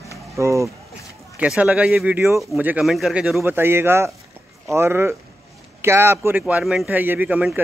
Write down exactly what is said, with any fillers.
तो कैसा लगा ये वीडियो मुझे कमेंट करके ज़रूर बताइएगा, और क्या आपको रिक्वायरमेंट है ये भी कमेंट कर